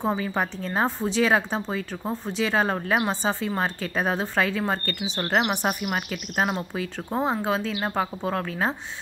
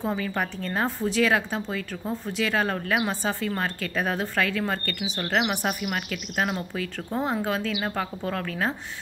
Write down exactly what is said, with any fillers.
இருக்கும் அப்படின்னு பார்த்தீங்கன்னா ஃபுஜேராக்கு தான் போயிட்டுருக்கோம். ஃபுஜேராவில் உள்ள மசாஃபி மார்க்கெட், அதாவது ஃப்ரைடே மார்க்கெட்டுன்னு சொல்கிற மசாஃபி மார்க்கெட்டுக்கு தான் நம்ம போயிட்டுருக்கோம். அங்கே வந்து என்ன பார்க்க போகிறோம் அப்படின்னா